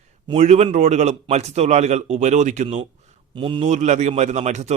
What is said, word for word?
മുഴുവൻ റോഡുകളും മത്സ്യത്തൊഴിലാളികൾ ഉപരോധിക്കുന്നു. മുന്നൂറിലധികം വരുന്ന മത്സ്യത്തൊഴിലാളികൾ